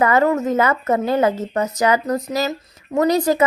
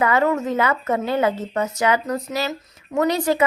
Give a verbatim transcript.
दारुण विलाप करने लगी। पश्चात उसने मुनि से कहा,